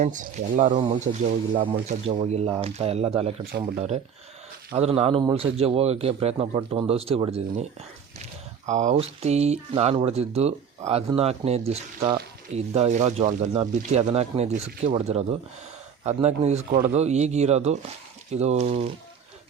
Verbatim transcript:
Friends, ಎಲ್ಲರೂ ಮುಳ್ಸಜ್ಜೆ ಹೋಗಿಲ್ಲ ಮುಳ್ಸಜ್ಜೆ ಹೋಗಿಲ್ಲ ಅಂತ ಎಲ್ಲ ತಲೆ ಕೆಡ್ಸ್ಕೊಂಡ್ಬಿಟ್ಟವ್ರೆ. ಆದರೂ ನಾನು ಮುಳ್ಸಜ್ಜೆ ಹೋಗೋಕ್ಕೆ ಪ್ರಯತ್ನಪಟ್ಟು ಒಂದು ಔಷಧಿ ಹೊಡೆದಿದ್ದೀನಿ. ಆ ಔಷಧಿ ನಾನು ಹೊಡೆದಿದ್ದು ಹದಿನಾಲ್ಕನೇ ದಿವಸ ಇದ್ದ ಇರೋ ಜೋಳದಲ್ಲಿ, ನಾನು ಬಿತ್ತಿ ಹದಿನಾಲ್ಕನೇ ದಿವಸಕ್ಕೆ ಹೊಡೆದಿರೋದು. ಹದಿನಾಲ್ಕನೇ ದಿವಸಕ್ಕೆ ಹೊಡೆದು ಈಗಿರೋದು ಇದು